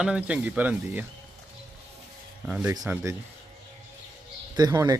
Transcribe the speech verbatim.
ਨਾ ਵੀ ਚੰਗੀ ਭਰਨ ਦੀ ਆ। ਹਾਂ ਦੇਖ ਸਕਦੇ ਜੀ। ਤੇ ਹੁਣ